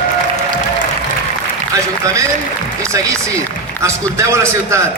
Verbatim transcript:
Ajuntament i seguici, escolteu a la ciutat.